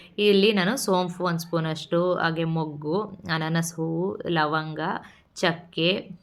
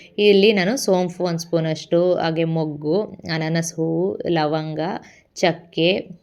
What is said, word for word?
ಇಲ್ಲಿ ನಾನು ಸೋಂಪು ಒಂದು ಸ್ಪೂನಷ್ಟು, ಹಾಗೆ ಮೊಗ್ಗು, ಅನಾನಸ್ ಹೂವು, ಲವಂಗ, ಚಕ್ಕೆ,